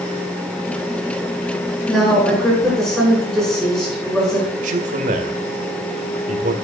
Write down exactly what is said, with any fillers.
Now Agrippa, the son of the deceased, was a... Shoot from there. He put